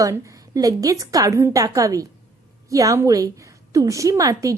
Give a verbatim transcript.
लगेच काढून टाकावी. यामुळे तुळशी मातेची